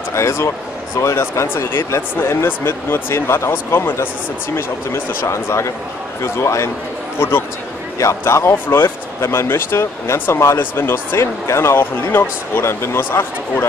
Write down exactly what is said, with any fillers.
Also soll das ganze Gerät letzten Endes mit nur zehn Watt auskommen und das ist eine ziemlich optimistische Ansage für so ein Produkt. Ja, darauf läuft, wenn man möchte, ein ganz normales Windows zehn, gerne auch ein Linux oder ein Windows acht oder